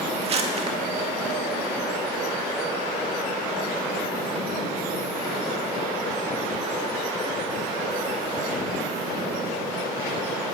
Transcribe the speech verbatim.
(no speech)